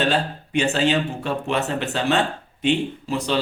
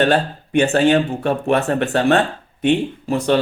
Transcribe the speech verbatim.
adalah biasanya buka puasa bersama di musola.